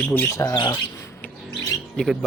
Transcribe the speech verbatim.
ibon sa likod